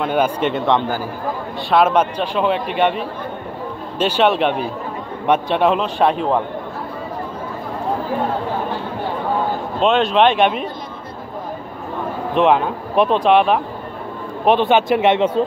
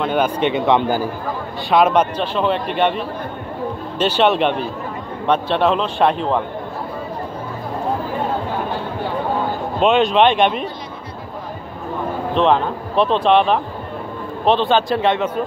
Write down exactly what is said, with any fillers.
মানে আজকে কিন্তু আমদানি ষাঁড় বাচ্চা সহ একটি গাভী, দেশাল গাভী, বাচ্চাটা হলো শাহিওয়াল। বয়স ভাই গাভী জোয়া না? কত চাওয়া দাম? কত চাচ্ছেন গাভী বাছুর?